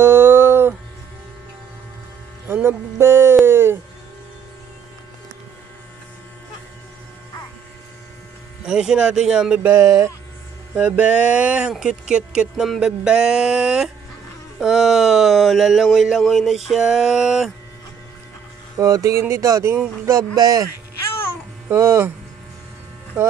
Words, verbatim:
नब्बे ayusin natin yan, bebe. Bebe, ang cute-cute-cute ng bebe. Oh, lalangoy-langoy na siya. Oh, tingin dito, tingin dito, bebe. Oh.